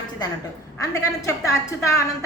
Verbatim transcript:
మంచిది అన్నట్టు. అందుకని చెప్తే అచ్యుత అనంత